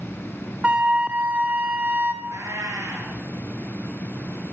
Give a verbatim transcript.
(no speech)